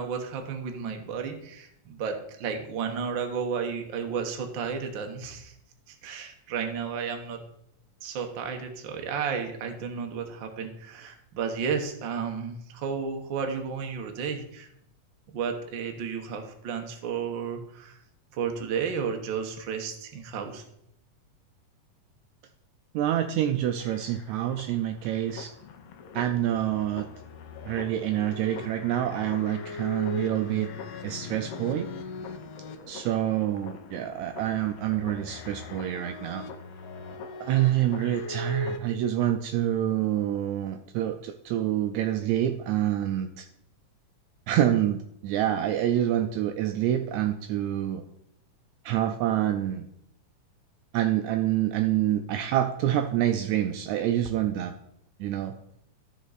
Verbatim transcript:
what happened with my body, but like one hour ago I, I was so tired, and right now I am not so tired. So yeah, I, I don't know what happened. But yes, um, how how are you going your day? What uh, do you have plans for for today, or just rest in house? No, I think just resting house. In my case, I'm not really energetic right now. I am like a little bit stressfully. So yeah, I, I am I'm really stressfully right now. And I'm really tired. I just want to to to, to get a sleep and and yeah, I, I just want to sleep and to have an and and and I have to have nice dreams. I, I just want that, you know.